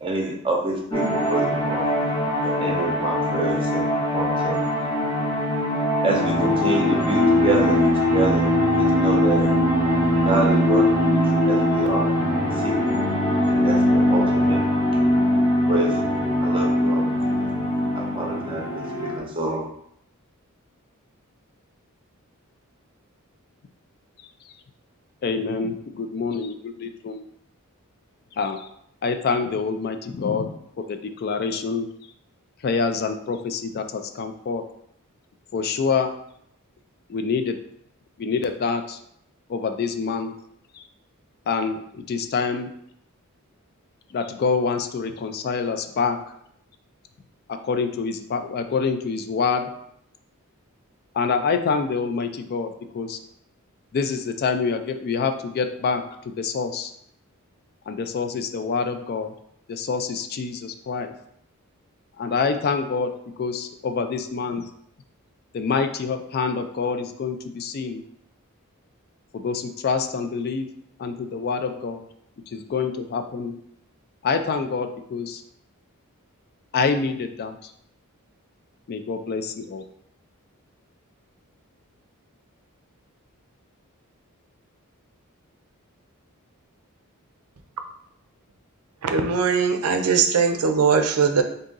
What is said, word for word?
any of his people, but the end of my prayers and long-term. As we continue to be together, together, just know that God is working as we are secret, and that's the ultimate praise. I love you all. I apologize for speaking so long. Amen. Good morning, good evening. Uh, I thank the Almighty God for the declaration, prayers, and prophecy that has come forth. For sure, we needed, we needed that over this month, and it is time that God wants to reconcile us back according to His according to His word. And I thank the Almighty God because this is the time we are get, we have to get back to the source. And the source is the Word of God. The source is Jesus Christ. And I thank God because over this month, the mighty hand of God is going to be seen for those who trust and believe unto the Word of God, which is going to happen. I thank God because I needed that. May God bless you all. Good morning. I just thank the Lord for the